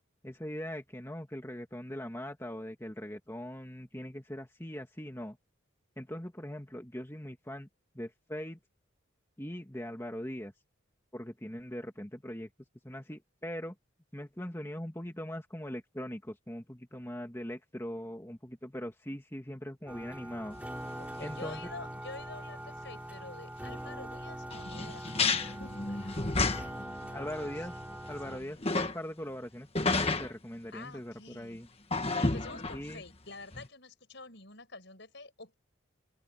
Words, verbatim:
Esa idea de que no, que el reggaetón de la mata o de que el reggaetón tiene que ser así, así, no. Entonces, por ejemplo, yo soy muy fan de Fate y de Álvaro Díaz, porque tienen de repente proyectos que son así, pero mezclan sonidos un poquito más como electrónicos, como un poquito más de electro, un poquito, pero sí, sí, siempre es como bien animado. Sí, yo he Entonces, oído, yo he oído hablar de Fate, pero de Álvaro Díaz no. Álvaro Díaz, Álvaro Díaz tiene un par de colaboraciones con Fate, te recomendaría Ah, empezar por ok. ahí. Bueno, empecemos por Y Fate. La verdad, yo no he escuchado ni una canción de Fate, o